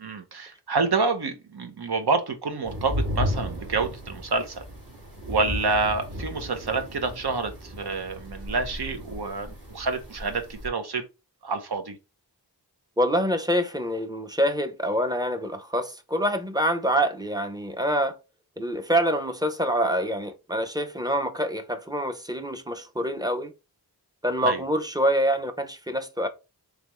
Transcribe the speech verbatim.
إمم. هل ده بقى بي م برضه يكون مرتبط مثلًا بجودة المسلسل والّا في مسلسلات كده اتشهرت في من لا شيء و وخدت مشاهدات كتيرة وصيت على الفاضي؟ والله أنا شايف إن المشاهد أو أنا يعني بالأخص، كل واحد بيبقى عنده عقل، يعني أنا ال فعلًا المسلسل ع يعني أنا شايف إن هو ما ك كان في ممثلين مش مشهورين أوي، كان أيوه. مغمور شوية يعني ما كانش في ناس تُقال